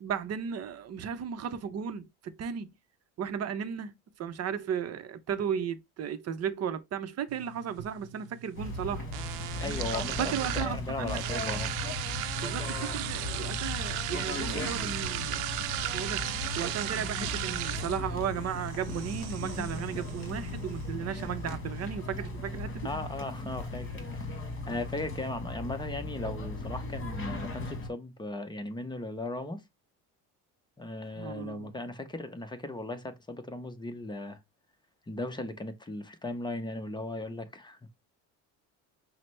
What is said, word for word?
بعدين آه، مش عارف هم خطفوا جون في التاني، واحنا بقى نمنا، فمش عارف آه، ابتدوا يت- يتفزلكوا ولا بتاع، مش فاكر ايه اللي حصل بصراحة، بس انا فاكر جون صلاح. ايوه هو عامة فاكر وقتها اصلا بيلعب على قال لك اعصابه آه، اه. بالظبط فاكر وقتها يعني جون مجرد ان هو ده. وقتها طلع بقى حته ان صلاح هو يا جماعه جاب جونين ومجدي عبد الغني جاب جون واحد وما تدلناش يا مجدي عبد الغني، وفاكر فاكر الحته اه دي. اه اه فاكر. انا فاكر كلام عم- عامة يعني لو صلاح كان ما كانش اتصاب آه، يعني منه لله راموس. آه لو اه ما كان، انا فاكر انا فاكر والله ساعة اصابة راموس دي ال- الدوشة اللي كانت في, ال- في التايم لاين يعني، واللي هو يقول لك